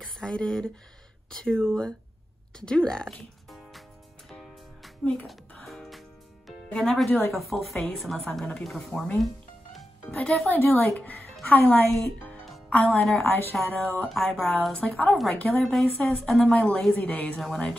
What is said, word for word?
excited to to do that. Makeup. I never do like a full face unless I'm gonna be performing, but I definitely do like highlight, eyeliner, eyeshadow, eyebrows, like on a regular basis. And then my lazy days are when I